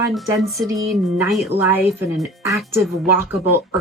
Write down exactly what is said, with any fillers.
density, nightlife, and an active, walkable